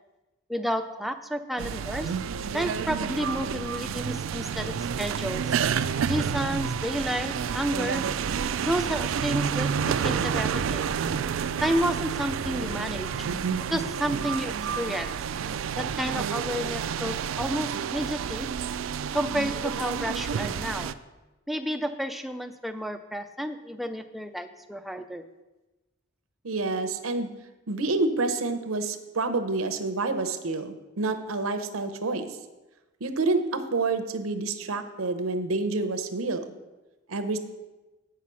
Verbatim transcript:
Without clocks or calendars, life probably moved in rhythms instead of schedules. Seasons, daylight, hunger, those are things that became the everyday. Time wasn't something you manage, it was something you experience. That kind of awareness felt almost meditative compared to how rushed we are now. Maybe the first humans were more present, even if their lives were harder. Yes, and being present was probably a survival skill, not a lifestyle choice. You couldn't afford to be distracted when danger was real. Every